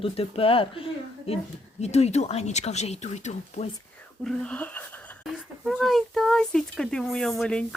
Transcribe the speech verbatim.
Дотепер. Іду, іду, Анічка, вже йду, йду. Ось. Ура! Ай, Тасічка, ти моя маленька.